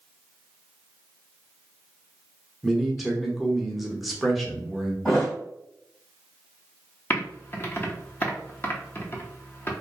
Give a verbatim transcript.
Many technical means of expression were invented.